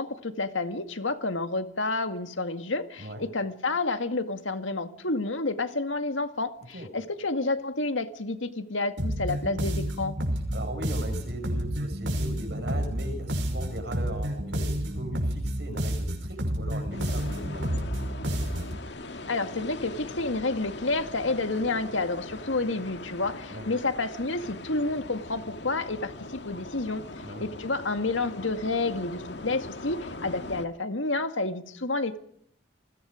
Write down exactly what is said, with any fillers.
pour toute la famille, tu vois, comme un repas ou une soirée de jeu. Ouais. Et comme ça, la règle concerne vraiment tout le monde et pas seulement les enfants. Ok. Est-ce que tu as déjà tenté une activité qui plaît à tous à la place des écrans? Alors oui, on a essayé des jeux de société ou des banades, mais il y a souvent des râleurs, hein. Donc, euh, il vaut mieux fixer une règle stricte ou alors le laisser un peu. Alors c'est vrai que fixer une règle claire, ça aide à donner un cadre, surtout au début, tu vois. Mais ça passe mieux si tout le monde comprend pourquoi et participe aux décisions. Et puis tu vois, un mélange de règles et de souplesse aussi, adapté à la famille, hein, ça évite souvent les